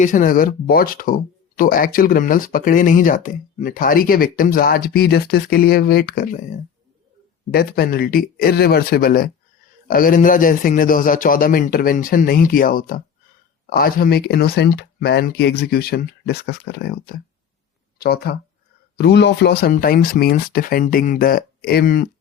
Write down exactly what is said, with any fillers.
Application अगर botched हो तो एक्चुअल क्रिमिनल्स पकड़े नहीं जाते। निठारी के विक्टिम्स आज भी जस्टिस के लिए वेट कर रहे हैं। डेथ पेनल्टी इरिवर्सिबल है। अगर इंदिरा जयसिंह ने दो हज़ार चौदह में इंटरवेंशन नहीं किया होता, आज हम एक इनोसेंट मैन की एग्जीक्यूशन डिस्कस कर रहे होते। चौथा, rule of law sometimes means defending the